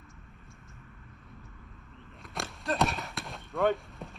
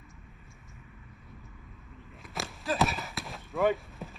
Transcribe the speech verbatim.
Right.